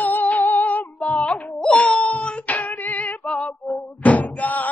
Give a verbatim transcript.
马我的马公